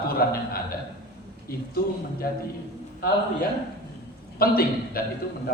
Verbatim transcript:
aturan yang ada itu menjadi hal yang penting dan itu